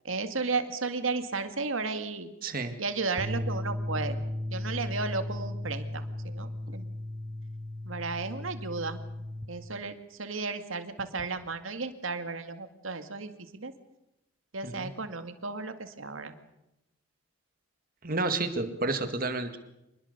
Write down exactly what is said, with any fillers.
Es solia- solidarizarse y ahora y, Sí, y ayudar en lo que uno puede. Yo no le veo lo como un préstamo, sino, en- ¿verdad? Es una ayuda. Es soli- solidarizarse, pasar la mano y estar, ¿verdad? En los momentos esos difíciles, ya sea ujú. económicos o lo que sea ahora. No, sí, to- por eso totalmente.